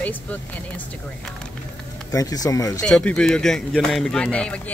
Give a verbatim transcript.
Facebook and Instagram. Thank you so much. Thank Tell people you. your, game, your name again. My now. name again.